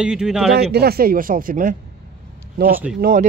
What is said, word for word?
Are you doing that? Did I, did I say you assaulted me? No, no, I didn't.